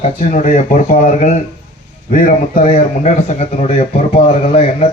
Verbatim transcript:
கட்சியினுடைய பொறுப்பாளர்கள், வீர முத்தரையர் முன்னேற்ற சங்கத்தினுடைய பொறுப்பாளர்கள் என்ன